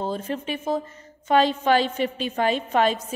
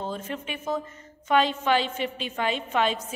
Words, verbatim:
four fifty-four, five five fifty-five, five six